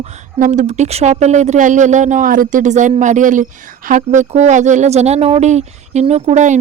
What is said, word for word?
ನಮ್ಮದು boutique shop ಎಲ್ಲ ಇದ್ರಿ ಅಲ್ಲಿ ಎಲ್ಲ ನಾವು ಆ ರೀತಿ ಡಿಸೈನ್ ಮಾಡಿ ಅಲ್ಲಿ ಹಾಕಬೇಕು. ಅದೆಲ್ಲ ಜನ ನೋಡಿ ಇನ್ನೂ ಕೂಡ